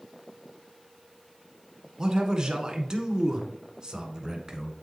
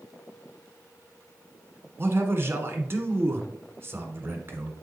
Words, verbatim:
Whatever shall I do? Sobbed Redcoat.